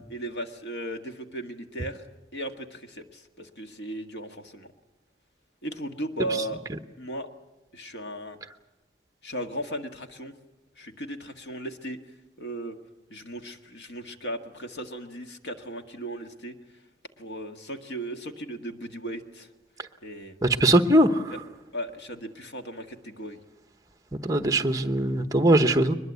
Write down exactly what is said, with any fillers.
élévation, euh, développé militaire et un peu de triceps parce que c'est du renforcement. Et pour le dos, bah, Ok. moi, je suis un, je suis un grand fan des tractions. Je fais que des tractions lestées. Euh, je monte, je monte jusqu'à à peu près soixante-dix, quatre-vingts kilos en lesté pour euh, cent kilos, cent kilos de bodyweight. Et Ah, tu peux cent kilos? ouais, ouais, je suis un des plus forts dans ma catégorie. Attends, des choses. euh, Attends, mange des choses, hein.